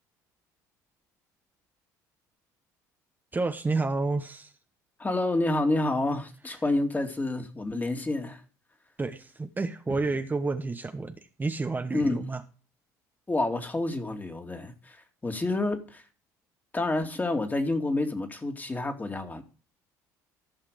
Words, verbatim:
Josh，你好。Hello，你好，你好，欢迎再次我们连线。对，哎，我有一个问题想问你，你喜欢旅游嗯，吗？哇，我超喜欢旅游的。我其实，当然，虽然我在英国没怎么出其他国家玩，